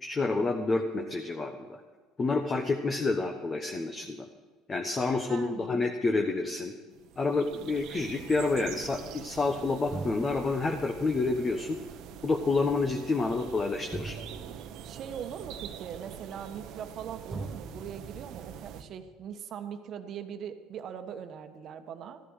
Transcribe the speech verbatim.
Küçük arabalar dört metre civarında. Bunları park etmesi de daha kolay senin açından. Yani sağını solunu daha net görebilirsin. Araba bir, küçücük bir araba yani. Sa sağa sola baktığında arabanın her tarafını görebiliyorsun. Bu da kullanımını ciddi manada kolaylaştırır. Şey olur mu peki? Mesela Micra falan olur mu? Buraya giriyor mu? Şey, Nissan Micra diye biri bir araba önerdiler bana.